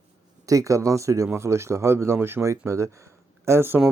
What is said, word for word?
Tekrardan söylüyorum arkadaşlar. Harbiden hoşuma gitmedi. En son